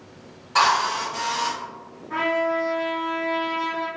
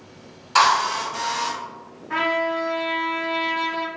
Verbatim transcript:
(no speech)